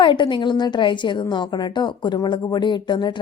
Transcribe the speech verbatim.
ആയിട്ട് നിങ്ങളൊന്ന് ട്രൈ ചെയ്ത് നോക്കണം കേട്ടോ. കുരുമുളക് പൊടി ഇട്ടൊന്ന്